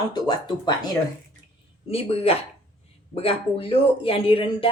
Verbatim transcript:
untuk waktu part ni dah. Ni berah. Berah pulut yang direndam